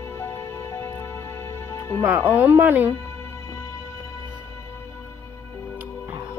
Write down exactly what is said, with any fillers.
with my own money.